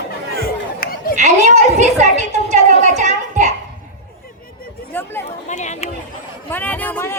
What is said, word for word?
annual fee साठी तुमच्या दोघांच्या अंगठ्या